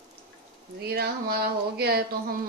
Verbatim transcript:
जीरा हमारा हो गया है तो हम